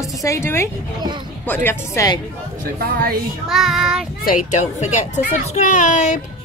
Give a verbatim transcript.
To say, do we? Yeah. What do we have to say? Say bye. Bye. Say don't forget to subscribe.